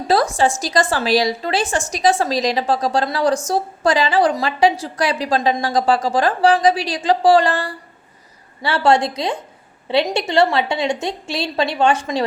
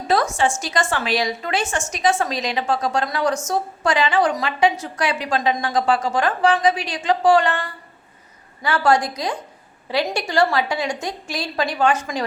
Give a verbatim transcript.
To Shashtika சமையல். Today Shashtika சமையல் என்ன பார்க்க போகிறோம்னா ஒரு சூப்பரான ஒரு மட்டன் சுக்கா எப்படி பண்ணுறேன்னு நாங்கள் பார்க்க போகிறோம். வாங்க வீடியோக்குள்ளே போகலாம். நான் இப்போ அதுக்கு ரெண்டு கிலோ மட்டன் எடுத்து க்ளீன் பண்ணி வாஷ் பண்ணி